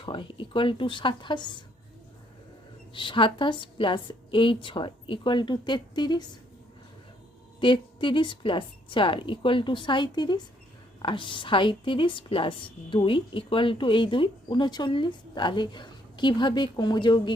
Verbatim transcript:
ছয় equal to সাতাশ, সাতাশ প্লাস এই ছয় ইকুয়াল টু তেত্রিশ, তেত্রিশ প্লাস চার ইকুয়াল টু সাঁইত্রিশ, আর সাঁইত্রিশ প্লাস দুই ইকুয়াল টু এই দুই উনচল্লিশ। তাহলে কীভাবে ক্রমযৌগিক